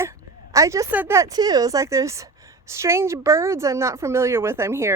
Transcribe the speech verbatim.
I just said that too. It's like there's strange birds I'm not familiar with. I'm here.